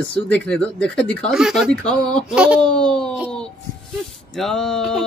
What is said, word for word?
देखने दो, देखा दिखाओ दिखाओ दिखाओ।